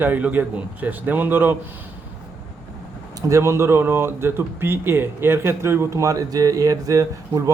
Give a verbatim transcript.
হইল গিয়ে গুণ শেষ। যেমন ধরো যেমন ধরো যেহেতু পি এ এর ক্ষেত্রে হইব তোমার যে এর যে মূল